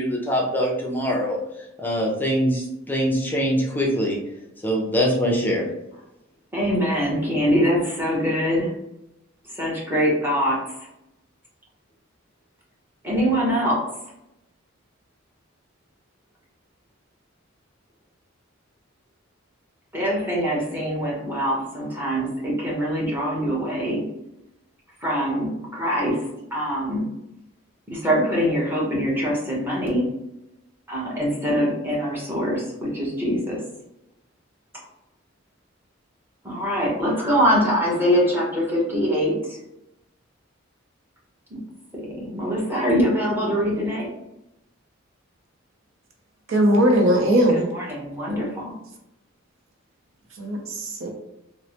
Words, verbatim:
the top dog tomorrow. Uh, things things change quickly. So that's my share. Amen, Candy. That's so good. Such great thoughts. Anyone else? The other thing I've seen with wealth, sometimes it can really draw you away from Christ. Um, you start putting your hope and your trust in money uh, instead of in our source, which is Jesus. All right, let's go on to Isaiah chapter fifty-eight. Let's see. Melissa, are you available to read today? Good morning, I am. Good morning, wonderful. Let's see.